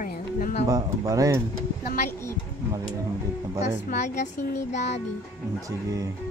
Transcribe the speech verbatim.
Na ba barel. Na maliit. Maliit na barel. Tapos magasin ni Daddy. Sige.